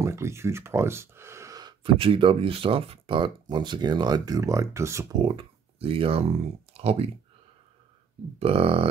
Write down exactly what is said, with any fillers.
huge price for G W stuff, but once again, I do like to support the um, hobby. But